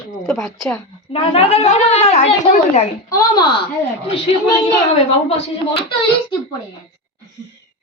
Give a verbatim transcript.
তো বাচ্চা না না না আগে করে লাগে ও মা তুমি শুয়ে পড়লে কি হবে বাবুর পাশে এসে বল তো স্কিপ পড়ে গেছে